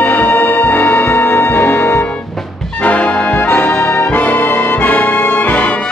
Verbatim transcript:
(no speech)